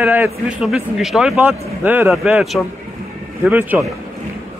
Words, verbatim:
Da jetzt nicht so ein bisschen gestolpert, ne, das wäre jetzt schon, ihr wisst schon.